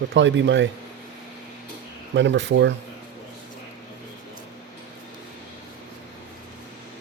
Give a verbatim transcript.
would probably be my my number four.